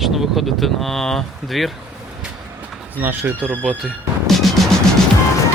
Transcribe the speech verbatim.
Почну виходити на двір з нашою то роботою.